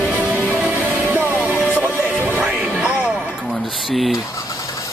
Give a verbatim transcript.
Going to see